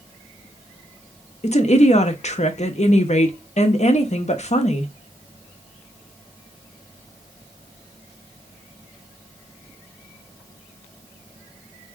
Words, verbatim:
It's an idiotic trick at any rate, and anything but funny.